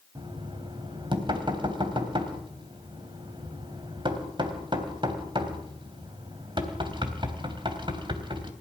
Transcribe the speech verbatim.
(no speech)